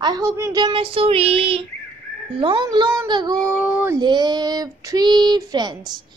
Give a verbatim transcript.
I hope you enjoy my story. Long, long ago lived three friends.